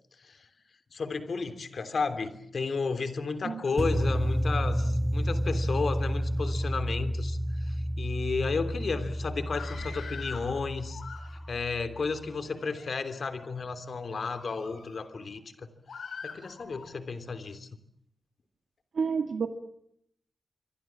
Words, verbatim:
Sobre política, sabe? Tenho visto muita coisa, muitas, muitas pessoas, né? Muitos posicionamentos. E aí eu queria saber quais são suas opiniões, é, coisas que você prefere, sabe, com relação a um lado, ao outro da política. Eu queria saber o que você pensa disso. Ah, de boa.